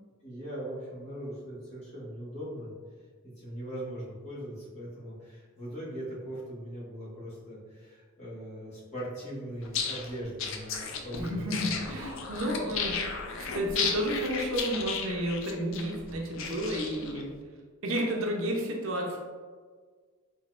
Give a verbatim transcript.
Я, в общем, обнаружил, что это совершенно неудобно, этим невозможно пользоваться, поэтому в итоге эта кофта у меня была просто, э, спортивной одеждой на полуночь. Ну, э, кстати, тоже хорошо, можно её применить, значит, было и в каких-то других ситуациях.